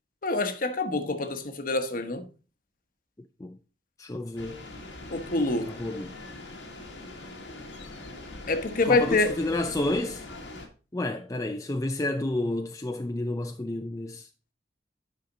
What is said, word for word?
Pô, eu acho que acabou a Copa das Confederações, não? Bom, deixa eu ver. Ou pulou? Acabou, né? É porque vai Copa das ter. Confederações. Ué, peraí, deixa eu ver se é do, do futebol feminino ou masculino. Mas...